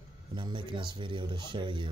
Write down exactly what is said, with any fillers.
And I'm making this video to show you